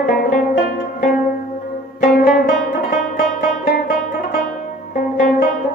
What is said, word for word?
(no speech)